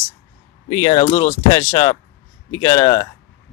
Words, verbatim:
We got a little pet shop. We got a